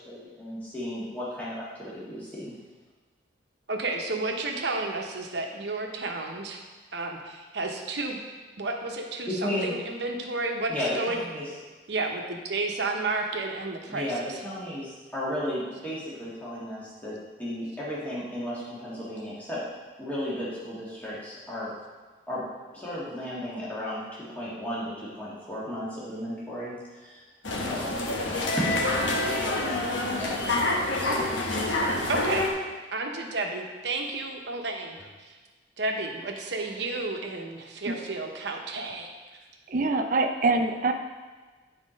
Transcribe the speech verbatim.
and seeing what kind of activity you see. Okay, so what you're telling us is that your town um, has two, what was it, two Between, something inventory? What's yeah, going on? Yeah, with the days on market and the prices. Yeah, the counties are really basically telling us that the everything in Western Pennsylvania except really good school districts are are sort of landing at around two point one to two point four months of inventory. Okay, on to Debbie. Thank you, Elaine. Debbie, what say you in Fairfield County? Yeah, I and I